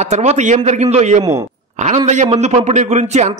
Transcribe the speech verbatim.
ఆ తర్వాత ఏం జరిగిందో ఏమో. ఆనందయ్య మందు పంపిణీ గురించి అంత